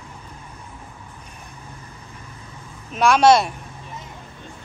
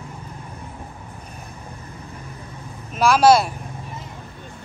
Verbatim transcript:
Mama.